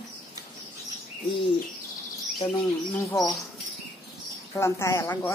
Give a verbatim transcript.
E eu não, não vou plantar ela agora.